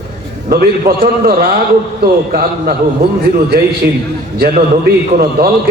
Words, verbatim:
নবীর প্রচন্ড রাগ উঠতো, কান্নাহু মুনজিরু জাইশিন, যেন নবী কোন দলকে